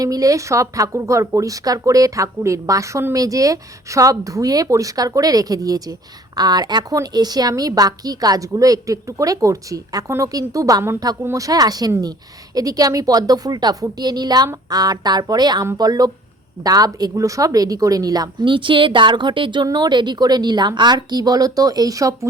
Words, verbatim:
মিলে সব ঠাকুর ঘর পরিষ্কার করে ঠাকুরের বাসন মেজে সব ধুয়ে পরিষ্কার করে রেখে দিয়েছে। আর এখন এসে আমি বাকি কাজগুলো একটু একটু করে করছি। এখনও কিন্তু বামন ঠাকুরমশাই আসেননি। এদিকে আমি পদ্ম ফুলটা ফুটিয়ে নিলাম আর তারপরে আমপল্লব ডাব এগুলো সব রেডি করে নিলাম। নিচে দ্বারঘটের জন্য রেডি করে নিলাম। আর কি বলতো, এইসব